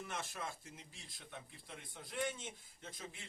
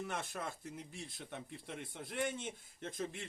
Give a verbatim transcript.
На шахти не більше там півтори сажені, якщо більше